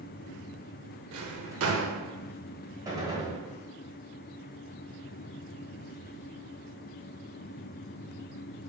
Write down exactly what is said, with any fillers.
(no speech)